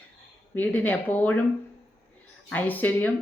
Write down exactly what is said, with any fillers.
വീടിന് എപ്പോഴും ഐശ്വര്യം